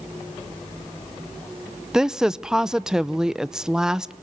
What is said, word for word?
This is positively its last